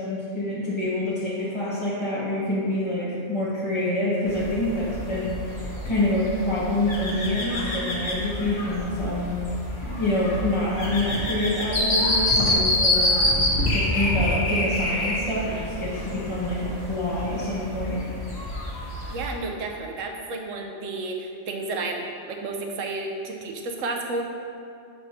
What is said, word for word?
student to be able to take a class like that where you can be like more creative, because I think that's been kind of a problem for me in my education, um, you know, not having that creative outlet. So just developing the science stuff, it just gets to become like a flaw at some point. Yeah, no, definitely. That's like one of the things that I'm like most excited to teach this class for.